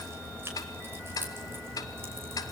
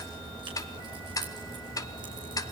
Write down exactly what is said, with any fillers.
(no speech)